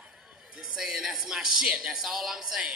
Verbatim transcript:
Just saying that's my shit. That's all I'm saying.